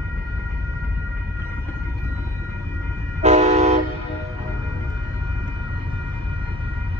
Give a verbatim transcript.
(no speech)